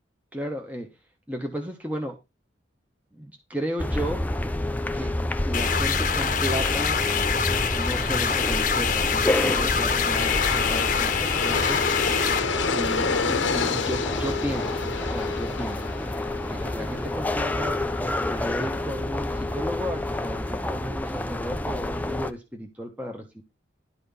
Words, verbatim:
Claro, eh, lo que pasa es que, bueno, creo yo que si la gente con plata no suelen ser religiosas, ¿no? Suelen ser más enfocadas en otras cosas. Y, y yo, yo pienso, o sea, yo pienso que la gente con plata debería ir con un psicólogo a que, a que sea un sacerdote o un líder espiritual para recibir